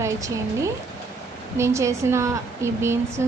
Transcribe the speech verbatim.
Try చేయండి. నేను చేసిన ఈ బీన్స్